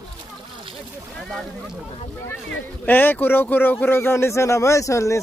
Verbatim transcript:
এ Kuro Kuro Kuro যাও নিচে নাম, চল